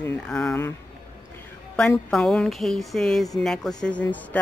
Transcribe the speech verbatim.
and um, fun phone cases, necklaces and stuff.